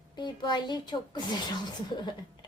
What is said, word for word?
Bebali çok güzel oldu.